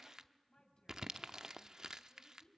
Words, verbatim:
My dear friend, you need to take it easy.